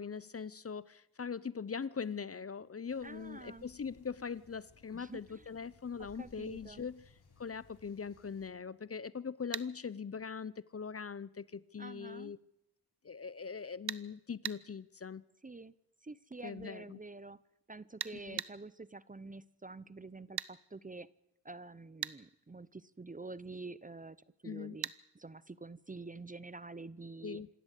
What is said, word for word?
nel senso farlo tipo bianco e nero. Io mhmm, è Ah. possibile proprio fare il la schermata del tuo telefono, Ho la home capito. page con le app proprio in bianco e nero, perché è proprio quella luce vibrante, colorante che ti Ah-ah. e e e mhmm, ti ipnotizza. Sì, sì, sì, è Che è vero, è vero. vero. Penso che Mh-mh. ceh questo sia connesso anche per esempio al fatto che, uhm, molti studiosi, uhm, cioè Mh-mh. studiosi, insomma si consiglia in generale di Sì.